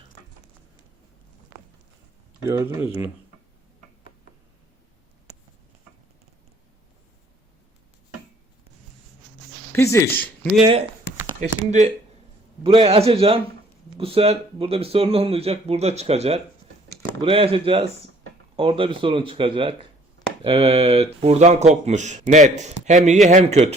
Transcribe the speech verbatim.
Gördünüz mü? Pis iş. Niye? E şimdi burayı açacağım. Bu sefer burada bir sorun olmayacak. Burada çıkacak. Burayı açacağız. Orada bir sorun çıkacak. Evet. Buradan kopmuş. Net. Hem iyi hem kötü.